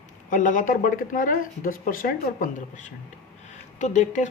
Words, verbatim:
और लगातार बढ़ कितना रहा है, दस परसेंट और पंद्रह परसेंट। तो देखते हैं